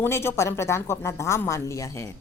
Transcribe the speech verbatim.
उन्होंने जो परम प्रधान को अपना धाम मान लिया है।